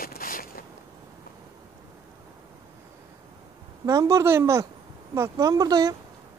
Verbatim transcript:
Ben buradayım bak. Bak ben buradayım.